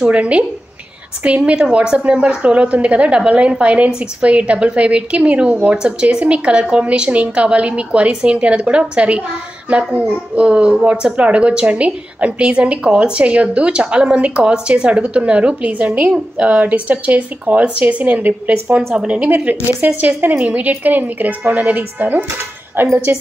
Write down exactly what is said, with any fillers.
చూడండి స్క్రీన్ మీద WhatsApp number scroll అవుతుంది కదా double nine five nine six five eight double five ఎయిట్కి మీరు వాట్సాప్ చేసి మీ కలర్ కాంబినేషన్ ఏం కావాలి మీ క్వరీస్ ఏంటి అనేది కూడా ఒకసారి నాకు వాట్సాప్లో అడగొచ్చండి. అండ్ ప్లీజ్ అండి కాల్స్ చేయొద్దు, చాలామంది కాల్స్ చేసి అడుగుతున్నారు. ప్లీజ్ అండి డిస్టర్బ్ చేసి కాల్స్ చేసి నేను రెస్పాన్స్ అవ్వనండి. మీరు మెసేజ్ చేస్తే నేను ఇమీడియట్గా నేను మీకు రెస్పాండ్ అనేది ఇస్తాను. అండ్ వచ్చేసి